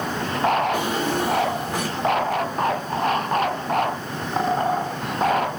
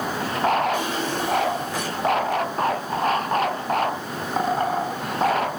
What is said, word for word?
(no speech)